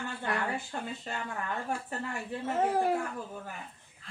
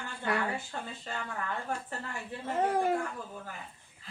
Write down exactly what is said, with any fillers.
আমার আর সমস্যা আমার আর বাচ্চা না এই যে